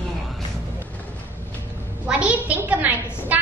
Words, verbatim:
What do you think of my disguise?